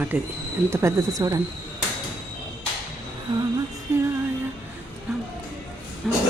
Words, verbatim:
ఇది ఎంత పెద్దది చూడండి.